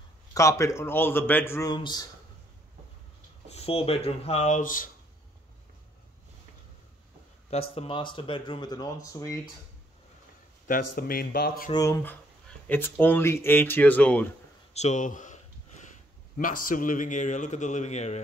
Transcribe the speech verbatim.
Carpet on all the bedrooms. Four bedroom house. That's the master bedroom with an ensuite. That's the main bathroom. It's only eight years old. So massive living area. Look at the living area.